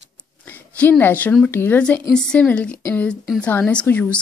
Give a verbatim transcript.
ये natural materials हैं, इससे मिल इंसान ने इसको यूज़